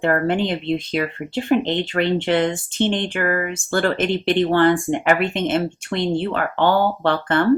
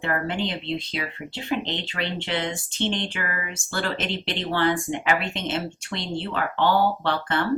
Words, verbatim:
there are many of you here for different age ranges, teenagers, little itty bitty ones, and everything in between. You are all welcome.